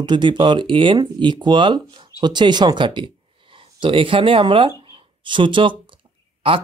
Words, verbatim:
To the power N equal হচ্ছে এই সংখ্যাটি। তো এখানে আমরা সূচক